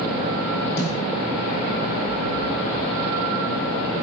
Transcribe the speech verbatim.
(no speech)